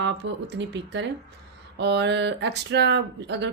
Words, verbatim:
आप उतनी पिक करें। और एक्स्ट्रा अगर